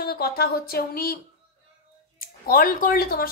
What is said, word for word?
কথা হচ্ছে, উনি কল করলে তোমার